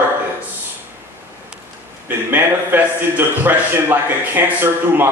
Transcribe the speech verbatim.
purpose. Been manifested depression like a cancer through my